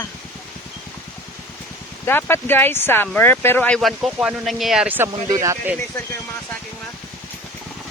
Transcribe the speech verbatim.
Dapat guys, summer, pero aywan ko kung ano nangyayari sa mundo natin. Kaya mga saging ma?